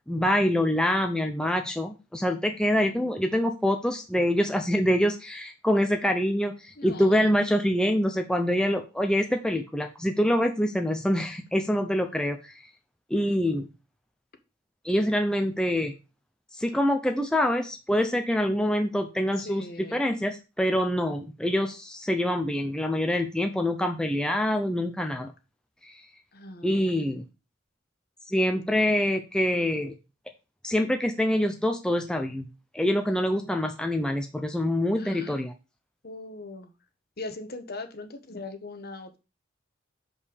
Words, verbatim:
va y lo lame al macho. O sea, tú te quedas, yo tengo, yo tengo fotos de ellos así, de ellos con ese cariño, y tú ves al No. macho riéndose cuando ella lo, oye, esta película, si tú lo ves, tú dices, no, eso, no- eso no te lo creo. Y ellos realmente, sí como que tú sabes, puede ser que en algún momento tengan sus Sí. diferencias, pero no, ellos se llevan bien la mayoría del tiempo, nunca han peleado, nunca nada. Ah, bueno. Y siempre que, siempre que estén ellos dos, todo está bien. Ellos lo que no les gustan más animales porque son muy territoriales. Oh. ¿Y has intentado de pronto tener alguna